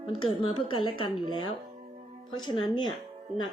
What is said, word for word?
มันเกิดมาเพื่อกันและกันอยู่แล้วเพราะฉะนั้นเนี่ยหนัก